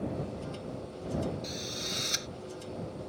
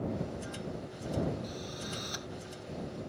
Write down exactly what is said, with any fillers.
(no speech)